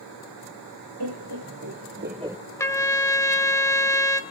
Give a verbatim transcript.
(no speech)